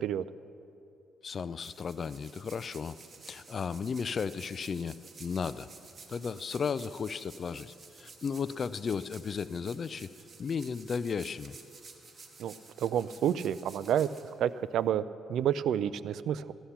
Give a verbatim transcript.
вперед. Самосострадание – это хорошо. А мне мешает ощущение «надо». Тогда сразу хочется отложить. Ну вот как сделать обязательные задачи менее давящими? Ну, в таком случае помогает искать хотя бы небольшой личный смысл.